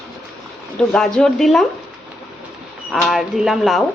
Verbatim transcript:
একটু গাজর দিলাম আর দিলাম লাউ।